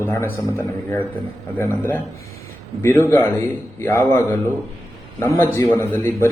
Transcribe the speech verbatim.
ಉದಾಹರಣೆ ಸಮೇತ ನಿಮಗೆ ಹೇಳ್ತೇನೆ. ಅದೇನೆಂದರೆ, ಬಿರುಗಾಳಿ ಯಾವಾಗಲೂ ನಮ್ಮ ಜೀವನದಲ್ಲಿ ಬರೀ